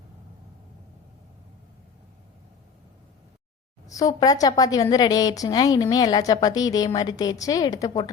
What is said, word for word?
சூப்பராக சப்பாத்தி வந்து ரெடி ஆயிடுச்சுங்க. இனிமேல் எல்லா சப்பாத்தியும் இதே மாதிரி தேய்ச்சி எடுத்து போட்டு